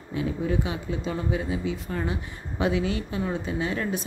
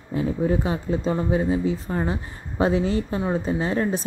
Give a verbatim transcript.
ഞാനിപ്പോൾ ഒരു കാ കിലോത്തോളം വരുന്ന ബീഫാണ്. അപ്പോൾ അതിന് ഈ പറഞ്ഞ പോലെ തന്നെ രണ്ട്